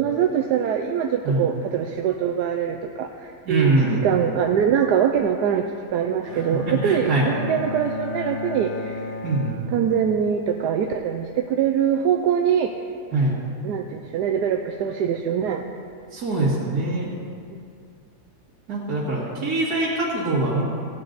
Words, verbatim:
まずだとしたら今ちょっとこう、例えば仕事を奪われるとか、危機感がなんかわけのわからない危機感ありますけど、やっぱり人間の暮らしをね楽に完全にとか豊かにしてくれる方向に、なんていうんでしょうね、デベロップしてほしいですよね。そうですね。なんかだから経済活動は